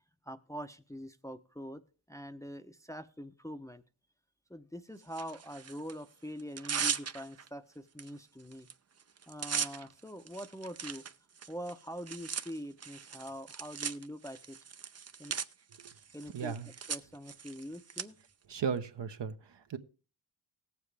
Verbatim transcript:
opportunities for growth, and uh, self improvement. So, this is how a role of failure in redefining success means to me. Uh, so, what about you? Well, how do you see it? Means how how do you look at it? Can you, can you please Yeah, express some of your views here? sure, sure, sure.